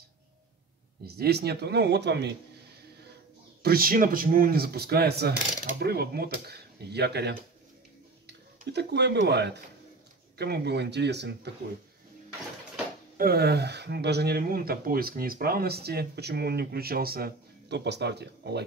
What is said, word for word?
И здесь нету. Ну вот вам и причина, почему он не запускается. Обрыв обмоток якоря. И такое бывает. Кому был интересен такой, э, ну, даже не ремонт, а поиск неисправности, почему он не включался, то поставьте лайк.